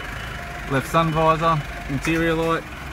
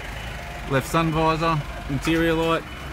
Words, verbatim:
Left sun visor, interior light,